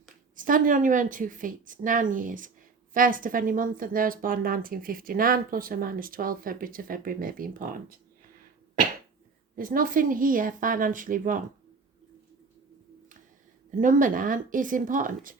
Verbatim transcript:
Standing on your own two feet, nine years. First of any month, and those born nineteen fifty-nine, plus or minus twelve February to February may be important. There's nothing here financially wrong. The number nine is important.